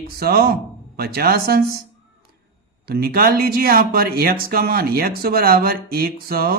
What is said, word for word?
एक सौ पचास अंश। तो निकाल लीजिए यहाँ पर x का मान, x बराबर एक सौ